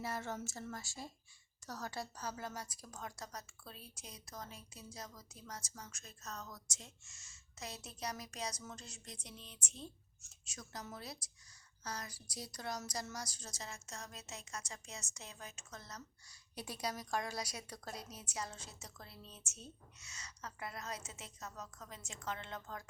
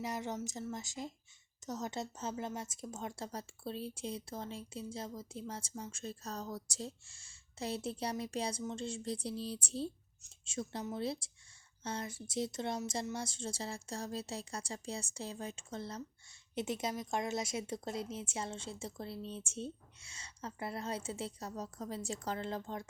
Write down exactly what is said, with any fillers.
না রমজান মাসে। তো হঠাৎ ভাবলাম আজকে ভর্তা ভাত করি, যেহেতু অনেক দিন যাবতই মাছ মাংসই খাওয়া হচ্ছে। তাই এদিকে আমি পেঁয়াজ মরিচ ভেজে নিয়েছি, শুকনা মরিচ। আর যেহেতু রমজান মাস রোজা রাখতে হবে, তাই কাঁচা পেঁয়াজটা অ্যাভয়েড করলাম। এদিকে আমি করলা সেদ্ধ করে নিয়েছি, আলু সেদ্ধ করে নিয়েছি। আপনারা হয়তো দেখে অবাক হবেন যে করলা ভর্তা